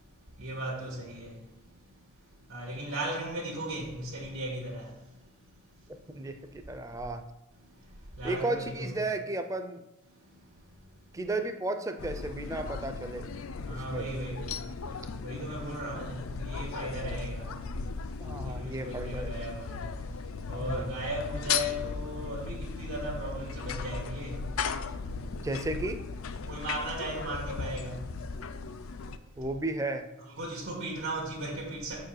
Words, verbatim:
ये बात तो सही है। हाँ, लेकिन लाल रंग में दिखोगे मिस्टर इंडिया की तरह। इंडिया की तरह, हाँ। लाल एक और रंग में चीज है दिखोगे। कि अपन किधर भी पहुंच सकते हैं ऐसे बिना पता चले हाँ उसमें। वही वही वही वही तो मैं बोल रहा हूँ, ये फायदा रहेगा। हाँ, ये कोई भी फायदा है। गायब हो जाए, और गायब हो जाए तो अभी कितनी ज़्यादा प्रॉब्लम से बच जाएंगे। जैसे कि कोई मारना चाहे तो मार नहीं पाएगा। वो भी है। हमको जिसको पीटना हो जी भर के पीट सकते